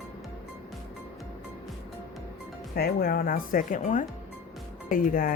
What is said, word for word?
Okay, we're on our second one. Hey, you guys.